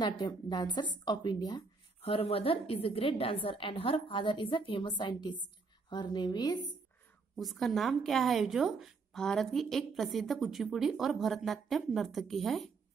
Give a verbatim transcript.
Bharatanatyam, dancers of India. Her mother is a great dancer and her father is a famous scientist. Her name is, उसका नाम क्या है जो भारत की एक प्रसिद्ध कुचिपुड़ी और भरतनाट्यम नर्तकी है?